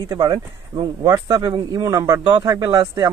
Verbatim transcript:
দিতে পারেন এবং হোয়াটসঅ্যাপ এবং ইমো নাম্বার দেওয়া থাকবে লাস্টে।